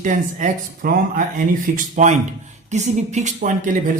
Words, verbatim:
distance x from any fixed point, किसी भी fixed point के लिए वैल्यू